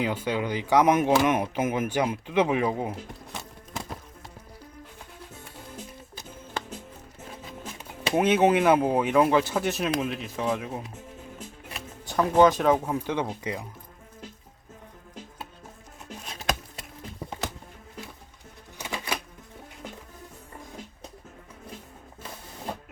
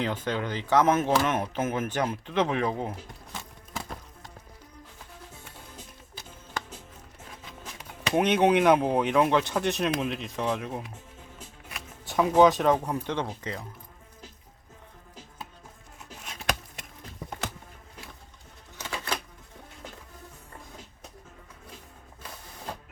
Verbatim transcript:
였어요. 그래서 이 까만 거는 어떤 건지 한번 뜯어보려고. 공이공이나 뭐 이런 걸 찾으시는 분들이 있어가지고 참고하시라고 한번 뜯어볼게요.